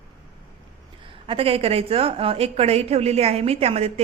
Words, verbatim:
आता काय करायचं, एक कढई ठेवलेली आहे मी, त्यामध्ये